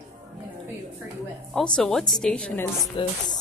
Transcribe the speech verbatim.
Also, what station is this?